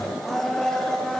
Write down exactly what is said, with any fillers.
(no speech)